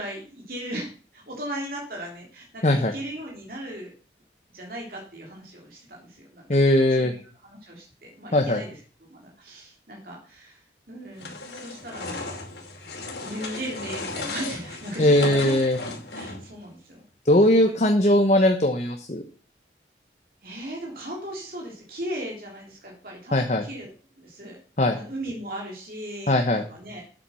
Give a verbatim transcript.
いける大人になったらね、なんかはいはい。いけるようになるじゃないかっていう話をしてたんですよ。なんかそういうへえ。話をしてて、まあ、いけないはいはい。ですけど、まだ。なんか、うん、そしたら見れるねみたいな感じでなんか聞いたら、えー、そうなんですよ。どういう感情生まれると思います？えー、でも感動しそうです。綺麗じゃないですか、やっぱり田んぼはいはい。綺麗です。はい。海もあるし、はいはい。なんかね。